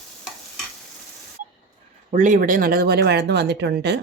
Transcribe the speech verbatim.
ഉള്ളി ഇവിടെ നല്ലതുപോലെ വഴന്നു വന്നിട്ടുണ്ട്.